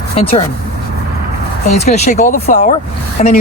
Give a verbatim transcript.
and turn. And it's going to shake all the flour, and then you